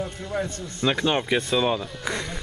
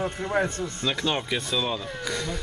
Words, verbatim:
Відкривається на кнопки з салону.